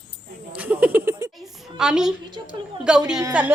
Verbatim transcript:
आम्ही गौरी चाललो